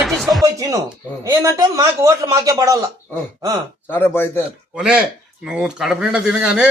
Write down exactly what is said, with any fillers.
తీసుకొని తిను ఏమంటే మాకు ఓట్లు మాకే పడాల సరే అయితే నువ్వు కడుపు నిండా తినగానే